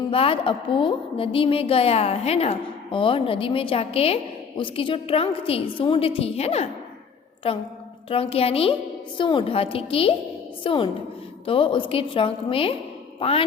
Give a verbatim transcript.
बाद अपू नदी में गया, है ना, और नदी में जाके उसकी जो ट्रंक थी, सूंड थी, है ना, ट्रंक ट्रंक यानी सूंड, हाथी की सूंड, तो उसकी ट्रंक में पानी